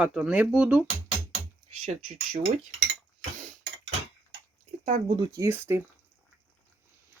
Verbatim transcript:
багато не буду. Ще чуть-чуть. І так будуть їсти